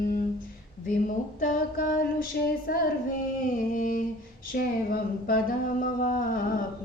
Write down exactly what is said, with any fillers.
विमुक्तकलुषे सर्वे शैवं पदमवाप्नुयुः।